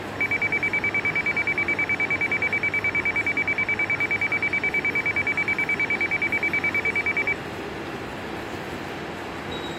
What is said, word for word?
(no speech)